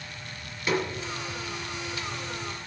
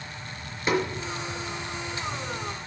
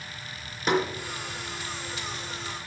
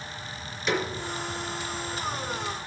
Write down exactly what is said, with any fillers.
(no speech)